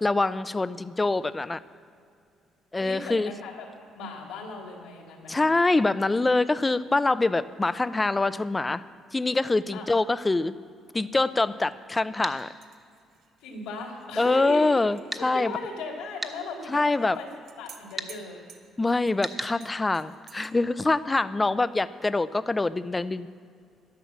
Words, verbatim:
ระวังชนจิงโจ้แบบนั้นอะเออนี่เหมือคือนคล้ายๆแบบหมาบ้านเราเลยไหมอย่างนั้นไหมใช่แบบนั้นเลยก็คือบ้านเราเป็นแบบหมาข้างทางระวังชนหมาที่นี่ก็คือจิงโจ้อ่าก็คือจิงโจ้จอมจัดข้างทางอะจริงปะเออใช่แบบ คิดว่าจะเจอได้ตอนแรกเราคิดใช่ว่าต้องแบบไปสวนสัตว์ถึงจะเจอไม่แบบข้างทางข้างทางน้องแบบอยากกระโดดก็กระโดดดึงดังดึง